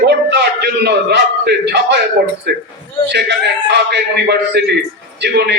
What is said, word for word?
ভোটটার জন্য রাস্তায় ঝাঁপায় পড়ছে। সেখানে ঢাকা ইউনিভার্সিটি জীবনী